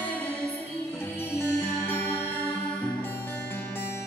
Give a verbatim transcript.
(no speech)